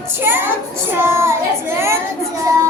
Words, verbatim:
Chip, chip, chip, chip.